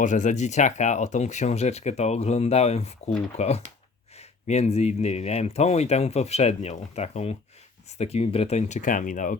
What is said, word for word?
Może za dzieciaka o tą książeczkę to oglądałem w kółko. Między innymi miałem tą i tą poprzednią, taką z takimi Bretończykami na okładce.